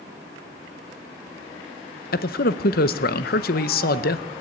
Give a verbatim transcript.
At the foot of Pluto's throne, Hercules saw Death